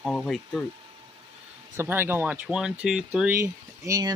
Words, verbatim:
all the way through. So I'm probably going to watch one, two, three, and